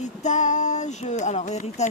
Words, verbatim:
Héritage, alors héritage